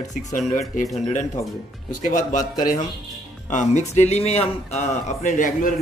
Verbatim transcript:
Six hundred, eight hundred and thousand. उसके बाद बात करें हम मिक्स डेली में हम आ, अपने रेगुलर